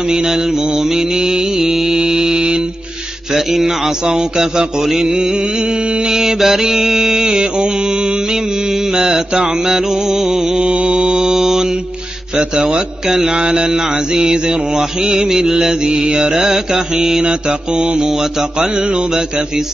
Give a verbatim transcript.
من المؤمنين فإن عصوك فقل إني بريء مما تعملون فتوكل على العزيز الرحيم الذي يراك حين تقوم وتقلبك في